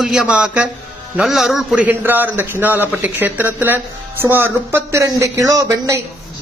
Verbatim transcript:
மூல்யமாக நல்ல அருள் புரிகின்றார். இந்த சின்னாலப்பட்டி கஷேத்திரத்துல சுமார் முப்பத்தி ரெண்டு கிலோ வெண்ணெய்